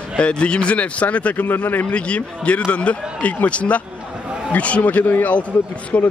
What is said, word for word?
Evet, ligimizin efsane takımlarından Emre Giyim geri döndü ilk maçında. Güçlü Makedonya'yı altı dörtlük skorla